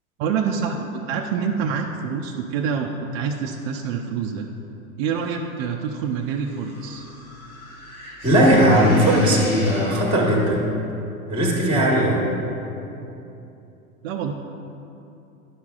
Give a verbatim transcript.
بقول لك يا صاحبي، كنت عارف ان انت معاك فلوس وكده وكنت عايز تستثمر الفلوس ده. ايه رأيك آه، تدخل مجال الفوركس؟ لا يا عم، فوركس ايه ده؟ خطر جدا. الريسك فيها عالي قوي. لا والله.